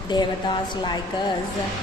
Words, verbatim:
Devatas like us